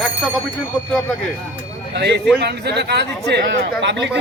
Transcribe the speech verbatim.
একটা copy clean করতে হবে আপনাকে।